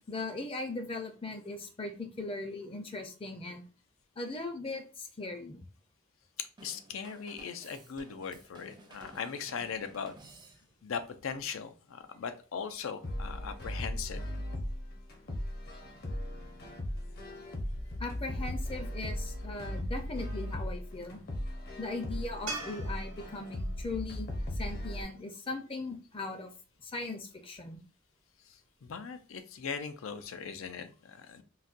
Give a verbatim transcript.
The A I development is particularly interesting and a little bit scary. Scary is a good word for it. Uh, I'm excited about the potential, uh, but also uh, apprehensive. Apprehensive is uh, definitely how I feel. The idea of A I becoming truly sentient is something out of science fiction. But it's getting closer, isn't it? Uh,